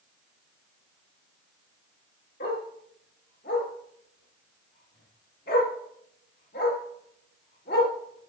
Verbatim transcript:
(no speech)